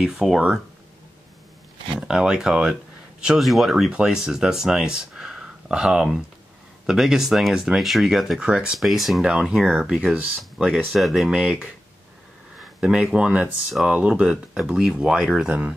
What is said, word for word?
four. I like how it shows you what it replaces. That's nice. Um, the biggest thing is to make sure you got the correct spacing down here, because like I said, they make they make one that's a little bit, I believe, wider than